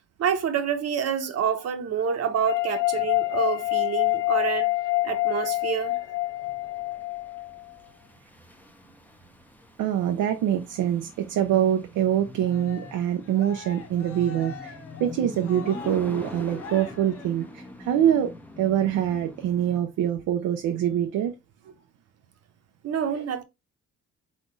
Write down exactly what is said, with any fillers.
My photography is often more about capturing a feeling or an atmosphere. Ah, that makes sense. It's about evoking an emotion in the viewer, which is a beautiful, uh, like powerful thing. Have you ever had any of your photos exhibited? No, not